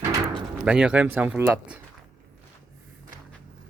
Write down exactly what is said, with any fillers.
Ben yakayım, sen fırlat.